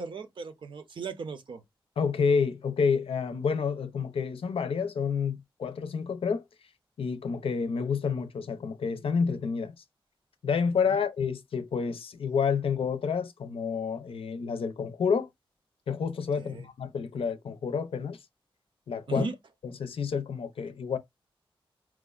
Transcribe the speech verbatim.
error, pero cono sí la conozco. Okey, okey, am, bueno, como que son varias, son cuatro o cinco, creo, y como que me gustan mucho, o sea, como que están entretenidas. De ahí en fuera, este, pues, igual tengo otras, como, eh, las del Conjuro, que justo se va a estrenar Okey. una película del Conjuro apenas, la cuatro, Ujú. entonces sí soy como que igual